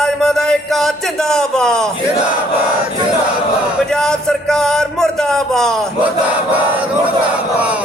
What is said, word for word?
ਮੁਲਾਜ਼ਮਾਂ ਦਾ ਏਕਾ ਜਿੰਦਾਬਾਦ ਜਿੰਦਾਬਾਦ ਜਿੰਦਾਬਾਦ ਪੰਜਾਬ ਸਰਕਾਰ ਮੁਰਦਾਬਾਦ ਮੁਰਦਾਬਾਦ ਮੁਰਦਾਬਾਦ।